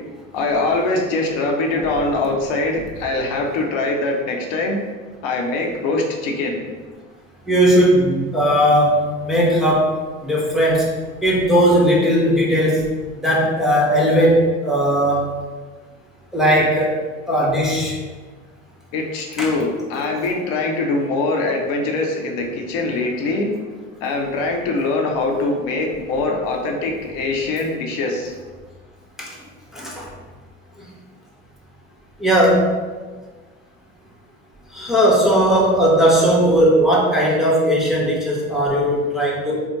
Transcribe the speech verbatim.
I always just rub it on outside. I'll have to try that next time I make roast chicken. You should uh, make up difference. It those little details that uh, elevate uh, like a dish. It's true. I've been trying to do more adventurous in the kitchen lately. I'm trying to learn how to make more authentic Asian dishes. Yeah. Huh, so uh, that's so cool. What kind of Asian dishes are you trying to